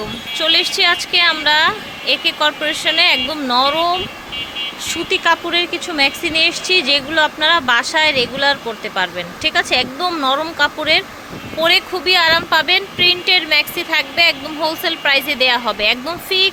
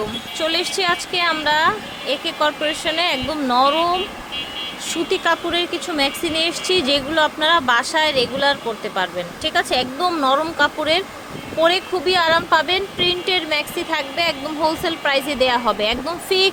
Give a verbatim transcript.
চলে এসেছি আজকে আমরা একে কর্পোরেশনে একদম নরম সুতি কাপড়ের কিছু ম্যাক্সি নিয়ে এসেছি, যেগুলো আপনারা বাসায় রেগুলার করতে পারবেন। ঠিক আছে, একদম নরম কাপড়ের, পরে খুবই আরাম পাবেন। প্রিন্টের ম্যাক্সি থাকবে, একদম হোলসেল প্রাইসে দেয়া হবে, একদম ফিক্স